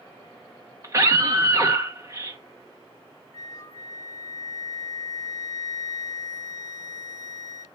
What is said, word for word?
(no speech)